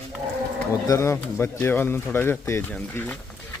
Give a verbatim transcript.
ਉਧਰ ਨਾ ਬੱਚੇ ਵੱਲ ਨੂੰ ਥੋੜਾ ਜਿਹਾ ਤੇਜ਼ ਜਾਂਦੀ ਹੈ।